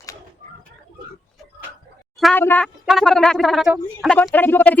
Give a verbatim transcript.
High বন্ধুরা, কেমন আছো তোমরা? আমরা এখন এখানে ভিডিও করতে